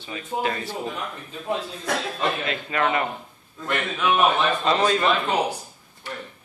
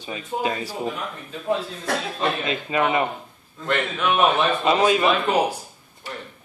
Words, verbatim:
Like Danny School. Okay, never know. Wait, no, no, no, life goals. I'm leaving. Life goals. Wait.